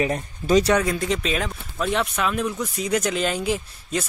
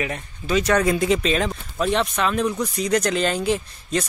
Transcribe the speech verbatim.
पेड़ है, दो चार गिनती के पेड़ हैं और ये आप सामने बिल्कुल सीधे चले जाएंगे, ये